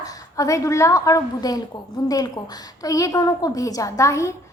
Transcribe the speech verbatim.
अवैदुल्लाह और बुदेल को बुंदेल को, तो ये दोनों को भेजा। दाहिर